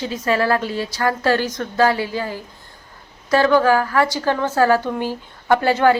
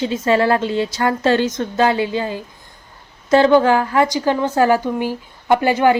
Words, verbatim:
दिसायला लागली आहे, छान तरी सुद्धा आलेली आहे। तर बघा, हा चिकन मसाला तुम्ही आपल्या ज्वारी